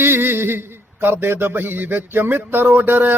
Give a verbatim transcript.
ਕਰਦੇ ਦੁਬਈ ਵਿੱਚ ਮਿੱਤਰੋ ਡਰਿਆ